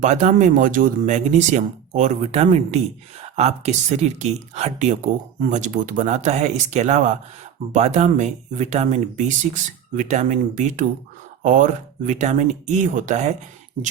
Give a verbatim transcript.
बादाम में मौजूद मैग्नीशियम और विटामिन डी आपके शरीर की हड्डियों को मजबूत बनाता है। इसके अलावा बादाम में vitamin B six, vitamin B to और विटामिन ई होता है